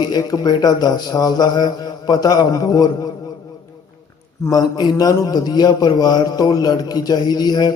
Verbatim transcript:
ਇੱਕ ਬੇਟਾ ਦਸ ਸਾਲ ਦਾ ਹੈ, ਪਤਾ ਅੰਬੋਰ। ਮੰਗ ਇਹਨਾਂ ਨੂੰ ਵਧੀਆ ਪਰਿਵਾਰ ਤੋਂ ਲੜਕੀ ਚਾਹੀਦੀ ਹੈ।